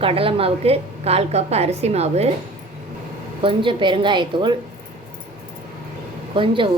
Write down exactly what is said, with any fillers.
கடலை மாவுக்கு கால் கப் அரிசி மாவு, கொஞ்சம் பெருங்காயத்தூள், கொஞ்சம்